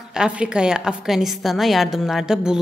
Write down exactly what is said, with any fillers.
Afrika'ya, Afganistan'a yardımlarda bulundu.